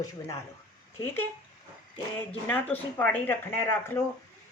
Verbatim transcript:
ਕੁਛ ਬਣਾ ਲਓ। ਠੀਕ ਹੈ, ਤੇ ਜਿੰਨਾ ਤੁਸੀਂ ਪਾਣੀ ਰੱਖਣਾ ਰੱਖ ਲਓ।